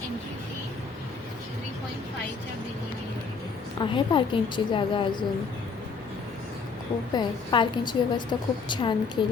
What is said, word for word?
आहे पार्किंगची जागा अजून खूप आहे. पार्किंगची व्यवस्था खूप छान केली.